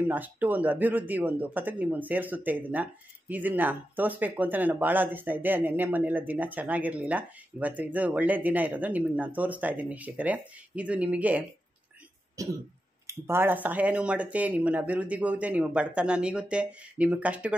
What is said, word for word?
ಇನ್ನು ಅಷ್ಟು ಒಂದು ಅಭಿವೃದ್ಧಿ ಒಂದು ಪಥಕ್ಕೆ ನಿಮ್ಮನ್ನು ಸೇರಿಸುತ್ತೆ. ಇದನ್ನು ಇದನ್ನು ತೋರಿಸ್ಬೇಕು ಅಂತ ನಾನು ಭಾಳ ದಿವಸ ಇದ್ದೆ. ನೆನ್ನೆ ಮೊನ್ನೆಲ್ಲ ದಿನ ಚೆನ್ನಾಗಿರಲಿಲ್ಲ. ಇವತ್ತು ಇದು ಒಳ್ಳೆಯ ದಿನ ಇರೋದು ನಿಮಗೆ ನಾನು ತೋರಿಸ್ತಾ ಇದ್ದೀನಿ ವೀಕ್ಷಕರೇ. ಇದು ನಿಮಗೆ ಭಾಳ ಸಹಾಯನೂ ಮಾಡುತ್ತೆ, ನಿಮ್ಮನ್ನು ಅಭಿವೃದ್ಧಿಗೆ ಹೋಗುತ್ತೆ, ನಿಮ್ಮ ಬಡತನ ನೀಗುತ್ತೆ, ನಿಮ್ಮ ಕಷ್ಟಗಳು